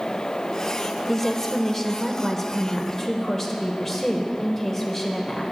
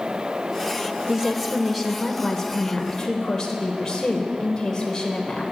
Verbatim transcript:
These explanations likewise point out the true course to be pursued in case we should have